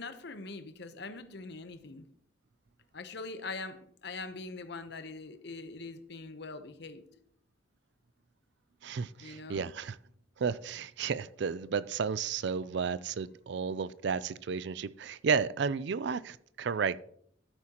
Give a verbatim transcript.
Not for me, because I'm not doing anything. Actually, I am I am being the one that it, it is being well behaved. You know? Yeah. Yeah, that, that sounds so bad. So all of that situationship. Yeah, and you are correct.